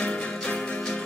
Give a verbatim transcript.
(no speech)